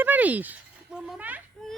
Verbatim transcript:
পারিস?